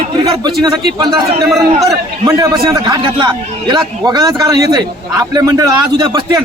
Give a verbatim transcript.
Trigger बसण्यासाठी पंधरा September नंतर मंडळ बसण्याचा घाट घातला. याला वगळण्याचं कारण हेच आहे, आपले मंडळ आज उद्या बसते